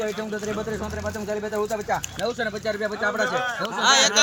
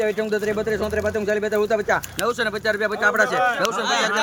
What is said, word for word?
ચૌદ ત્રીસ બત્રીસ ચોત્રીસ પચાસ ચાલીસ બેતાલીસ પચાસ નવસો ને પચાસ રૂપિયા પચાસ આપડા છે નવસો